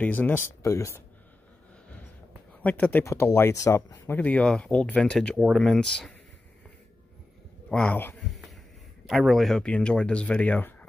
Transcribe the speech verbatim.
properties in this booth. I like that they put the lights up. Look at the uh, old vintage ornaments. Wow. I really hope you enjoyed this video.